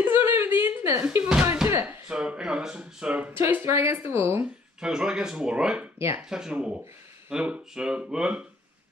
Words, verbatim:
It's all over the internet. People can't do it. So, hang on, listen. So, toes right against the wall. Toes right against the wall, right? Yeah. Touching the wall. So, one,